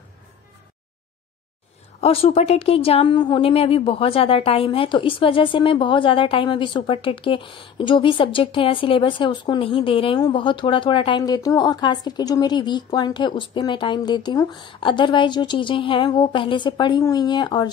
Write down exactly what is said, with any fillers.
और super TET के exam होने में अभी बहुत ज़्यादा टाइम है, तो इस वजह से मैं बहुत ज़्यादा टाइम अभी सुपर टेट के जो भी सब्जेक्ट है या सिलेबस है उसको नहीं दे रही हूँ। बहुत थोड़ा थोड़ा टाइम देती हूँ और खास करके जो मेरी वीक पॉइंट है उस पर मैं टाइम देती हूँ। अदरवाइज जो चीज़ें हैं वो पहले से पढ़ी हुई हैं और